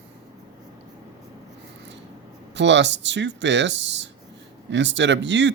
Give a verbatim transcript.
plus two fifths. Instead of u